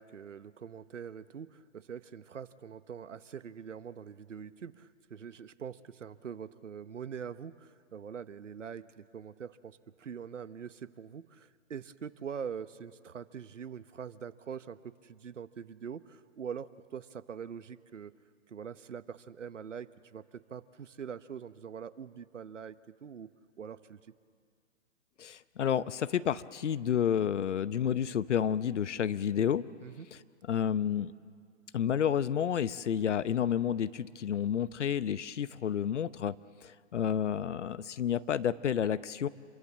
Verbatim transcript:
heu, le commentaire et tout, heu, c'est vrai que c'est une phrase qu'on entend assez régulièrement dans les vidéos YouTube. Parce que je je je pense que c'est un peu votre, heu, monnaie à vous. Heu, voilà, les les likes, les commentaires, je pense que plus il y en a, mieux c'est pour vous. Est-ce que toi, heu, c'est une stratégie ou une phrase d'accroche un peu que tu dis dans tes vidéos? Ou alors pour toi, ça paraît logique que que voilà, si la personne aime, elle like, tu vas peut-être pas pousser la chose en disant: «Voilà, oublie pas le like et tout», ou ou alors tu le dis? Alors, ça fait partie de du modus operandi de chaque vidéo. Mmh mh. Hem, malheureusement et c'est il y a énormément d'études qui l'ont montré, les chiffres le montrent, heu, s'il n'y a pas d'appel à l'action